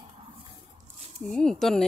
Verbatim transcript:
อืมต้นไหน